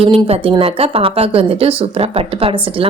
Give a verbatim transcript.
evening பார்த்தீங்கன்னாக்கா பாப்பாவுக்கு வந்துட்டு சூப்பராக பட்டு பாவாடை சட்டைலாம்